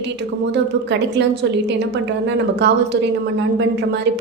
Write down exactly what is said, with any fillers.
இருக்கும் போது புக் கிடைக்கலன்னு சொல்லிட்டு என்ன பண்ணுறாருன்னா நம்ம காவல்துறை நம்ம நண்பன்ற மாதிரி